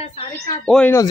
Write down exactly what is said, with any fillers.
ओ